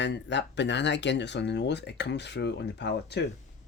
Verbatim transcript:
And that banana again that's on the nose, it comes through on the palate too.